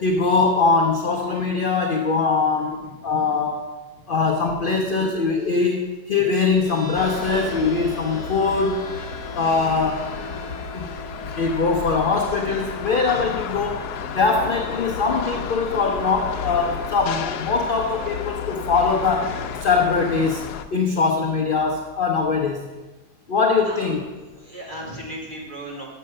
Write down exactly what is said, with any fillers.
He go on social media, he go on uh, uh, some places, he, he, he wearing some dresses, he eat some food, uh, he go for hospitals, wherever he go, definitely some people are not, uh, some, most of the people to follow the celebrities in social medias uh, nowadays. What do you think? Yeah, absolutely, bro. No,